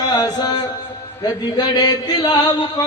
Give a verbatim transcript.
कधी घडे तिला